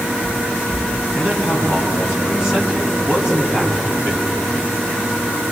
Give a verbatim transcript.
Philip Havelock was, was in fact convicted.